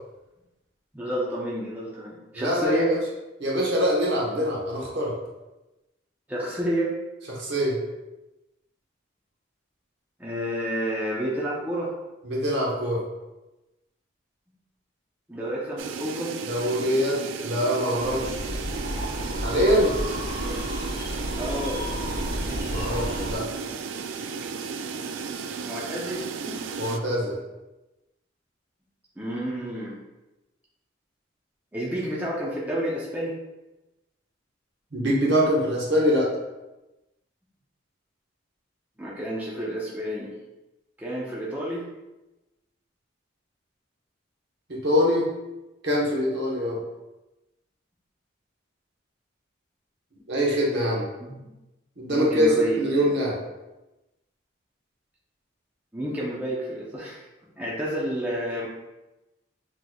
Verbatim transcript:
غلطة مني غلطة مني لا لا يا شخصية. باشا، يا باشا لا، نلعب نلعب، انا اخترت. شخصية. شخصية. آه بتلعب كورة. بتلعب كورة. دوريات خمسة كبرى. دوريات. لا ما اعرفش. حاليا. اه. ما اعرفش لا. معتزل. معتزل. مم. البيك بتاعه كان في الدوري الاسباني. البيك بتاعه كان في الاسباني لا. ما كانش في الاسباني، كان في الايطالي. ايطالي. كان في الايطالي اه. اي خدمة يا عم. قدامك مين كده كان ست مبيك مليون لاعب. مين كان مبيك في الايطالي؟ اعتزل.